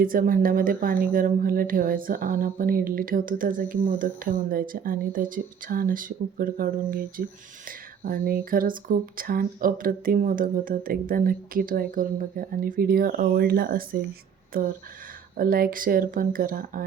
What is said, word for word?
इडलीच्या भांड्यामध्ये पाणी गरम व्हायला ठेवायचं आणि आपण इडली ठेवतो त्या जागी मोदक ठेवून द्यायचे आणि त्याची छान अशी उकड काढून घ्यायची. आणि खरंच खूप छान अप्रतिम मोदक होतात. एकदा नक्की ट्राय करून बघा आणि व्हिडिओ आवडला असेल तर लाईक शेअर पण करा.